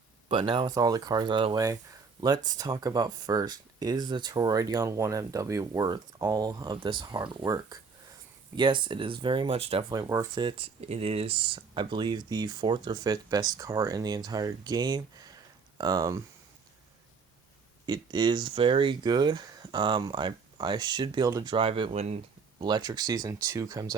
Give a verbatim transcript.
But now with all the cars out of the way, let's talk about first, is the Toroidon one M W worth all of this hard work? Yes, it is very much definitely worth it. It is, I believe, the fourth or fifth best car in the entire game. Um, it is very good. Um, I I should be able to drive it when Electric Season two comes out.